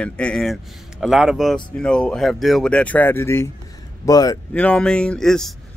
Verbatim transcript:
And, and a lot of us, you know, have dealt with that tragedy. But, you know what I mean? It's